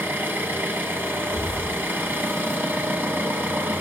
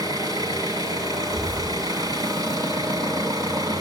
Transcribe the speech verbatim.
(no speech)